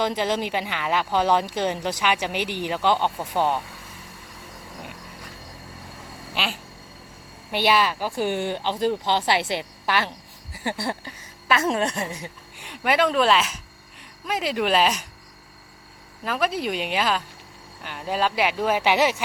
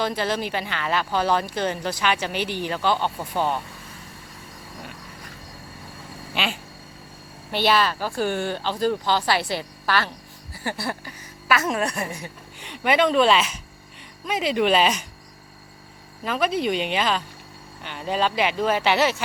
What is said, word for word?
ต้นจะเริ่มมีปัญหาละพอร้อนเกินรสชาติจะไม่ดีแล้วก็ออกฟอๆนะไม่ยากก็คือเอาดูพอใส่เสร็จตั้งตั้งเลยไม่ต้องดูแลไม่ได้ดูแลน้องก็จะอยู่อย่างเงี้ยค่ะอ่าได้รับแดดด้วยแต่ถ้า